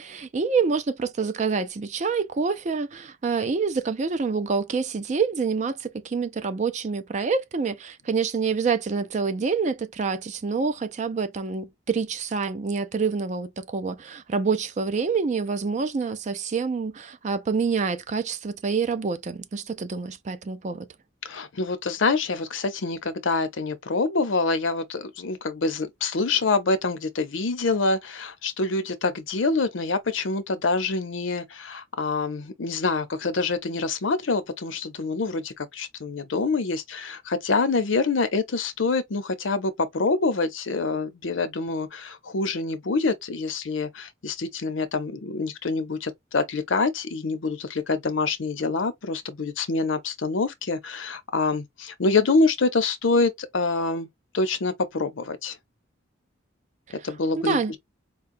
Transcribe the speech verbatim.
И можно просто заказать себе чай, кофе, э, и за компьютером в уголке сидеть, заниматься какими-то рабочими проектами. Конечно, не обязательно целый день на это тратить, но хотя бы там три часа неотрывного вот такого рабочего времени, возможно, совсем а, поменяет качество твоей работы. Ну что ты думаешь по этому поводу? Ну вот ты знаешь, я вот, кстати, никогда это не пробовала. Я вот, э, ну, как бы з- слышала об этом, где-то видела, что люди так делают, но я почему-то даже не, ам, не знаю, как-то даже это не рассматривала, потому что думаю, ну, вроде как что-то у меня дома есть. Хотя, наверное, это стоит, ну, хотя бы попробовать. э, Я думаю, хуже не будет, если действительно меня там никто не будет от- отвлекать и не будут отвлекать домашние дела, просто будет смена обстановки. Ам, но я думаю, что это стоит, а, точно попробовать. Это было бы Да, интере